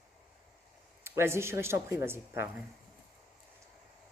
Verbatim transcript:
Vas-y, chérie, je t'en prie, vas-y, parle.